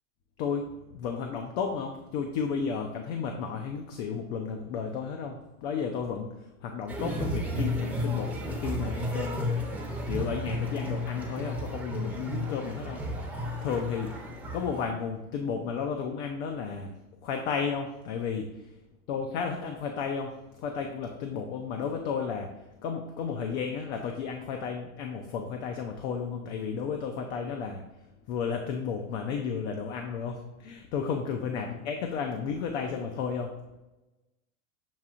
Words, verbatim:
Tôi vẫn hoạt động tốt không? Tôi chưa bao giờ cảm thấy mệt mỏi hay ngất xỉu một lần nào cuộc đời tôi hết không? Đó giờ tôi vẫn hoạt động tốt trong việc kiêng nhạc tinh bột khi mà kiểu ở nhà nó chỉ ăn đồ ăn thôi không? Tôi không bao giờ mình uống cơm hết đâu. Thường thì có một vài nguồn tinh bột mà lâu lâu tôi cũng ăn, đó là khoai tây không? Tại vì tôi khá là thích ăn khoai tây không? Khoai tây cũng là tinh bột không? Mà đối với tôi là có một, có một thời gian á, là tôi chỉ ăn khoai tây, ăn một phần khoai tây xong rồi thôi luôn không? Tại vì đối với tôi khoai tây nó là vừa là tinh bột mà nó vừa là đồ ăn rồi không? Tôi không cần phải nạp ép, tôi ăn một miếng khoai tây xong rồi thôi không?